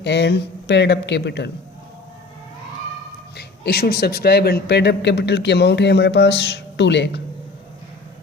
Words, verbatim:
and paid up capital. Issued, subscribe and paid up capital की amount है हमारे पास to lakh.